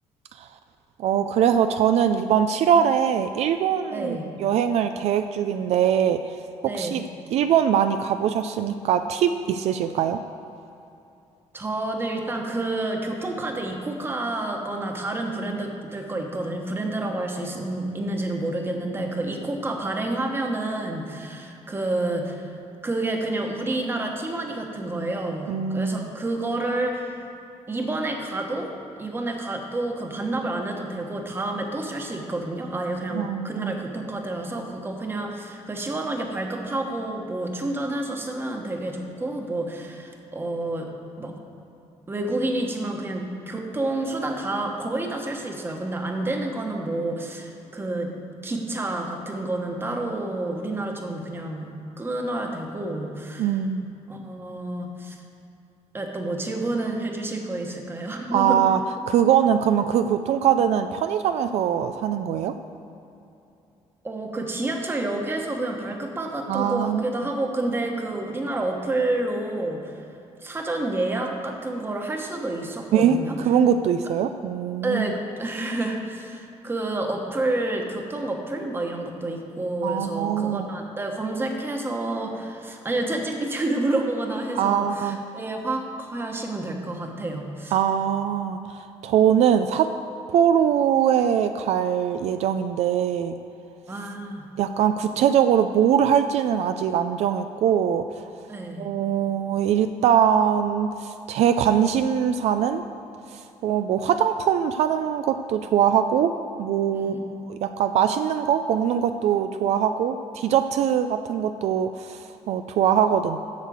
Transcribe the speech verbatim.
어, 그래서 저는 이번 칠월에 일본 네. 여행을 계획 중인데, 혹시 네. 일본 많이 가보셨으니까 팁 있으실까요? 저는 일단 그 교통카드 이코카거나 다른 브랜드들 거 있거든요. 브랜드라고 할 수 있는지는 모르겠는데, 그 이코카 발행하면은 그, 그게 그냥 우리나라 티머니 같은 거예요. 그래서 음, 그거를 이번에 가도, 이번에 가도 그 반납을 안 해도 되고, 다음에 또 쓸 수 있거든요. 아예 그냥 그나라 어, 교통카드라서, 그거 그냥 그 시원하게 발급하고, 뭐 충전해서 쓰면 되게 좋고, 뭐, 어, 막 외국인이지만 그냥 교통수단 다 거의 다 쓸 수 있어요. 근데 안 되는 거는 뭐 그 기차 같은 거는 따로 우리나라처럼 그냥 끊어야 되고, 음. 어, 또 뭐 질문을 해주실 거 있을까요? 아, 그거는, 그러면 그 교통카드는 편의점에서 사는 거예요? 어, 그 지하철역에서 그냥 발급받았다고 아, 하기도 하고, 근데 그 우리나라 어플로 사전 예약 같은 걸 할 수도 에? 있었거든요. 그런 것도 있어요? 오, 네, 그 어플, 교통 어플? 뭐 이런 것도 있고, 그래서 아, 그거나 네, 검색해서, 아니요, 챗지피티한테 물어보거나 해서, 아, 네, 확하시면 될 것 같아요. 아, 저는 삿포로에 갈 예정인데, 아, 약간 구체적으로 뭘 할지는 아직 안 정했고, 네, 어, 일단 제 관심사는 어, 뭐 화장품 사는 것도 좋아하고, 뭐 음, 약간 맛있는 거 먹는 것도 좋아하고, 디저트 같은 것도 어, 좋아하거든.